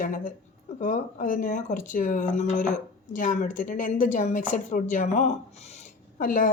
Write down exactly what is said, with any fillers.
ആണത്. അപ്പോൾ അതിന് കുറച്ച് നമ്മളൊരു ജാം എടുത്തിട്ടുണ്ട്. എന്ത് ജാം, മിക്സഡ് ഫ്രൂട്ട് ജാമോ അല്ല